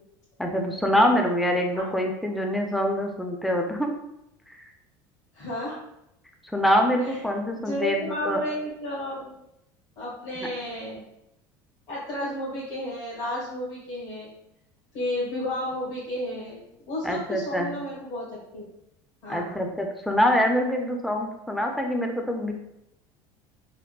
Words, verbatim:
अच्छा तो सुनाओ मेरे को यार, एक दो कोई सी जूनी सॉन्ग जो सुनते हो तो। हाँ। सुनाओ मेरे को, कौन से सुनते हैं, एक दो तो। सॉन्ग अपने ऐतराज मूवी के हैं, राज मूवी के हैं, फिर विवाह मूवी के हैं। वो सब अच्छा के अच्छा। सॉन्ग ना मेरे को बहुत अच्छे लगते। हाँ। अच्छा अच्छा, तो सुनाओ यार मेरे को एक दो सॉन्ग तो सुनाओ, ताकि मेरे को तो